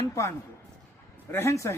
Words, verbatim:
खान पान हो, रहन सहन